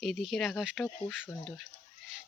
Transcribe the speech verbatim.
এদিকের আকাশটাও খুব সুন্দর।